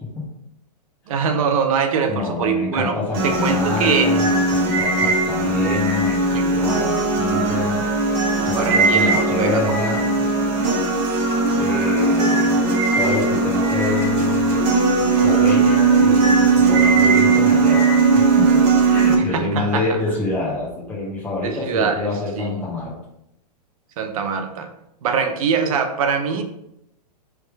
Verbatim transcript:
Ah, no, no, no ha hecho el esfuerzo por ir. Bueno, te cuento que, em, en Barranquilla, cuando iba a ir a tomar, eh, todos los pertenecientes jóvenes y como adultos me Yo soy más de, de ciudad, pero mi de favorita siempre va a ciudades, ser sí. Santa Marta. Santa Marta. Barranquilla, o sea, para mí